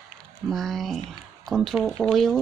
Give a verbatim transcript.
my control oil.